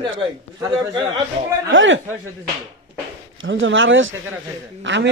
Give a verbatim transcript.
ভাই